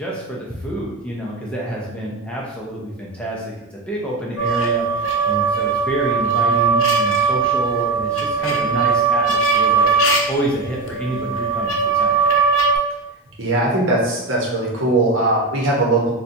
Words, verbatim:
just for the food, you know, because that has been absolutely fantastic. It's a big open area, and so it's very inviting and social, and it's just kind of a nice atmosphere that's always a hit for anybody who comes to town. Yeah, I think that's that's really cool. Uh, we have a local